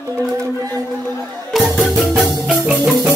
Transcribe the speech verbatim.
(no speech)